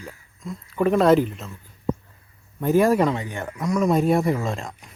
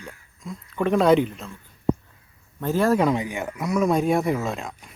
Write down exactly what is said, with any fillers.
കൊടുക്കേണ്ട കാര്യമില്ലല്ലോ നമുക്ക്. മര്യാദക്കാണ് മര്യാദ. നമ്മൾ മര്യാദയുള്ളവരാണ്.